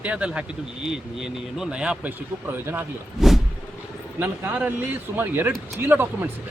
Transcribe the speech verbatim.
ಪಠ್ಯದಲ್ಲಿ ಹಾಕಿದ್ವಿ ಏನೇನು ನಯಾ ಪೈಸೆಗೂ ಪ್ರಯೋಜನ ಆಗಲಿಲ್ಲ. ನನ್ನ ಕಾರಲ್ಲಿ ಸುಮಾರು ಎರಡು ಚೀಲ ಡಾಕ್ಯುಮೆಂಟ್ಸ್ ಇದೆ.